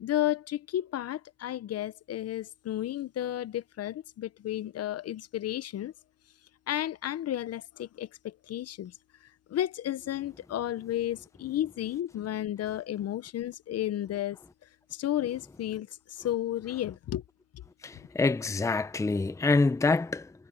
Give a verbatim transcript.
The tricky part, I guess, is knowing the difference between the inspirations and unrealistic expectations, which isn't always easy when the emotions in these stories feels so real. Exactly. And that